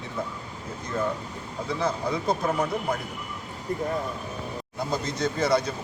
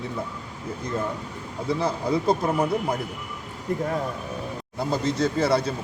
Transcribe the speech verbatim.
ಇಲ್ಲ. ಈಗ ಅದನ್ನು ಅಲ್ಪ ಪ್ರಮಾಣದಲ್ಲಿ ಮಾಡಿದ್ದಾರೆ ಈಗ ನಮ್ಮ ಬಿ ಜೆ ಪಿಯ ರಾಜ್ಯ